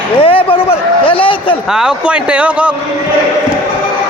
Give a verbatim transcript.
ए बरोबर. हा पॉइंट आहे. हो हो